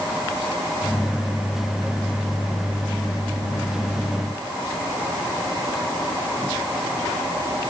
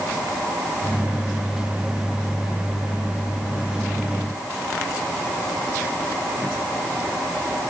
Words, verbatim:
(no speech)